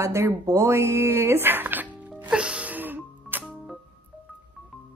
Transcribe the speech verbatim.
Other boys.